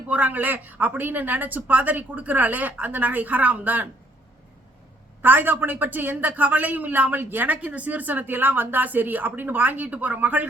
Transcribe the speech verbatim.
போறாங்களே அப்படின்னு நினைச்சு பதறி கொடுக்கிறாளே அந்த நகை ஹராம் தான். தாய் தகப்பனை பற்றி எந்த கவலையும் இல்லாமல் எனக்கு இந்த சீர்சனத்தை எல்லாம் வந்தா சரி அப்படின்னு வாங்கிட்டு போற மகள்